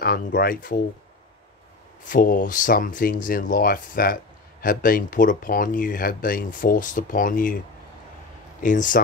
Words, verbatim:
ungrateful for some things in life that have been put upon you, have been forced upon you in some